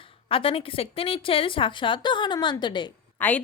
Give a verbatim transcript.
అతనికి శక్తినిచ్చేది సాక్షాత్తు హనుమంతుడే. అయితే